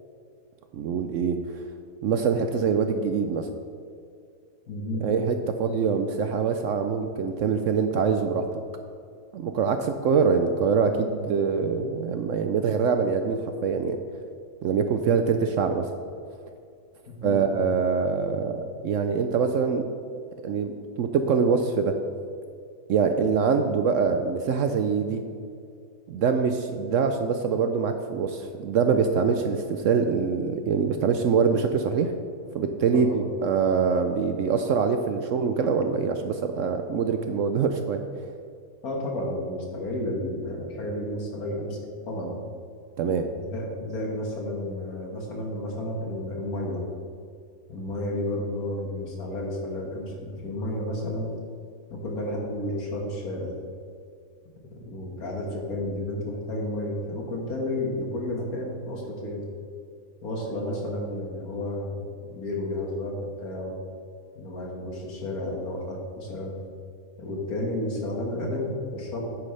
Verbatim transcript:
نقول ايه، مثلا حته زي الوادي الجديد مثلا، مهم. اي حته فاضيه مساحه واسعه ممكن تعمل فيها اللي انت عايزه براحتك. ممكن عكس القاهره، يعني القاهره اكيد آه، يعني متغرقه بني ادمين حرفيا يعني، لم يكن فيها تلت الشعب مثلا. ف آه، يعني انت مثلا، يعني طبقا للوصف ده، يعني اللي عنده بقى مساحه زي دي، ده مش ده عشان بس ابقى برضه معاك في الوصف ده، ما بيستعملش الاستبسال، يعني ما بيستعملش الموارد بشكل صحيح، فبالتالي اه بيبقى بي- بيأثر عليه في الشغل وكده، ولا ايه؟ عشان بس ابقى مدرك الموضوع شويه. اه طبعا بيستغل ال- الحاجة دي للسبيل الأمثل طبعا. تمام. زي زي مثلا مثلا مثلا ال- المية المية دي برضه بيستعملها للسبيل الأمثل. في مية مثلا ناخد بالها قوي في شرم الشيخ وقعدات زكام دي، اللي انت محتاج المية دي، انت ممكن تعمل لكل مكان وصلتين. وصلة مثلا اللي هو بيرو بيها الزرع بتاعه، اللي هو عايز يخش الشارع اللي هو حر مثلا، والتاني بيستخدمها كدفء للشرب.